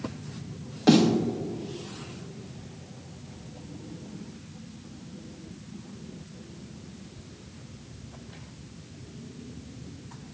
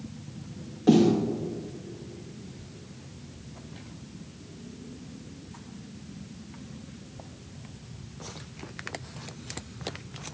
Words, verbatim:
(no speech)